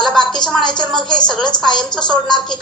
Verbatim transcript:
मला बाकीचे म्हणायचे मग हे सगळंच कायमचं सोडणार की